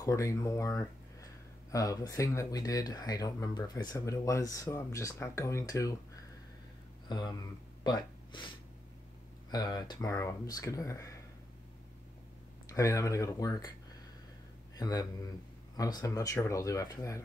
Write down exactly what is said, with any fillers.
recording more of a thing that we did. I don't remember if I said what it was, so I'm just not going to. Um, but uh, tomorrow I'm just gonna, I mean, I'm gonna go to work, and then honestly I'm not sure what I'll do after that.